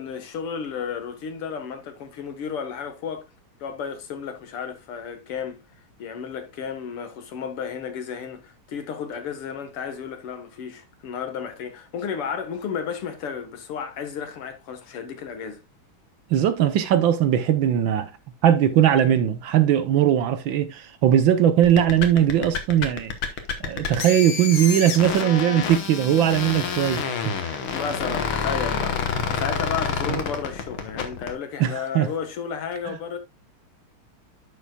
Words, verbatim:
الشغل الروتين ده لما انت تكون في مدير ولا حاجه فوقك يقعد بقى يقسم لك مش عارف كام، يعمل لك كام خصومات بقى هنا جزء هنا، تيجي تاخد اجازه زي ما انت عايز يقول لك لا مفيش النهارده محتاجين. ممكن يبقى عارف، ممكن ما يبقاش محتاجك بس هو عايز يرخم عليك وخلاص مش هيديك الاجازه. بالظبط، مفيش حد اصلا بيحب ان حد يكون اعلى منه، حد يامره وما اعرفش ايه، وبالذات لو كان اللي اعلى منك دي اصلا يعني آه، تخيل يكون زميلك مثلا بيعمل فيك كده، هو اعلى منك شويه. مثلا تخيل بقى ساعتها بقى تخرجوا بره الشغل، يعني انت هيقول لك احنا هو الشغل حاجه وبره